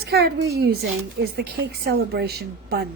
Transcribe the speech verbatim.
card we're using is the Cake Celebration Bun.